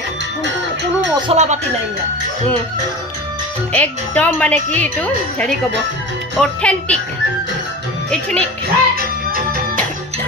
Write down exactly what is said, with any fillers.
কোনো মছলা পাতি নাই একদম মানে কি এইটো হেৰি ক'ব অথেণ্টিক ইথনিক